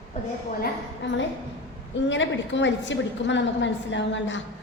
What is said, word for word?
അതേപോലെ നമ്മൾ ഇങ്ങനെ പിടിക്കും, വലിച്ച് പിടിക്കുമ്പോൾ നമുക്ക് മനസ്സിലാവും. കണ്ട